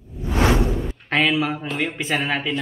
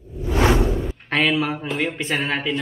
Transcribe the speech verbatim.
Ayan mga kangwi, umpisa na natin